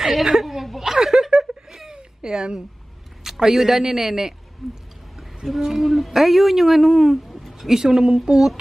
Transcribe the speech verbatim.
Ayan na bumubuka. Ayan. Ayuda ni Nene. Ayun yung anong iso naman puto.